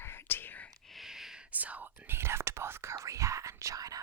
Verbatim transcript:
dear. So native to both Korea and China,